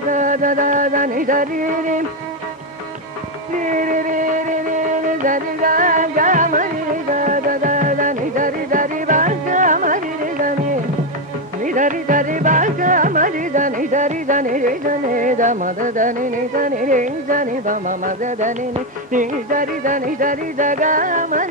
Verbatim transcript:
(no speech)